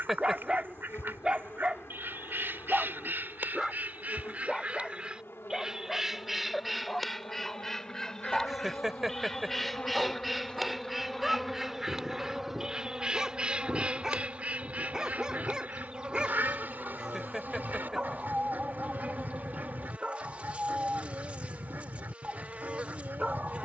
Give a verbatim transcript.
(no speech)